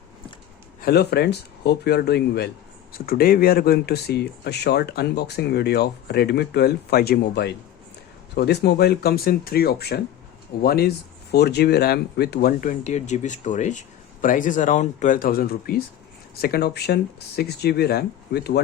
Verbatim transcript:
Hello friends, hope you are doing well. So today we are going to see a short unboxing video of Redmi twelve five G mobile. So this mobile comes in three options. One is four G B RAM with one twenty-eight G B storage. Price is around twelve thousand rupees. Second option six G B RAM with one